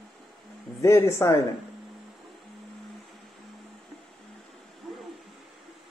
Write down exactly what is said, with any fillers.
very silent.